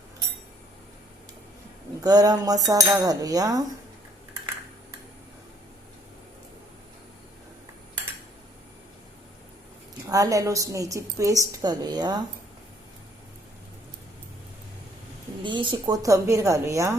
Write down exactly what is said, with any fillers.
गरम मसाला घालूया. आल्या लसणीची पेस्ट घालूया. इल्लीशी कोथिंबीर घालूया.